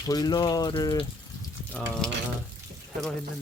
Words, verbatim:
보일러를 어, 새로 했는데